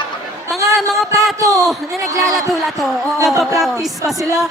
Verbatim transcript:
Mga mga pato na naglalato-lato. Nagpa-practice pa sila.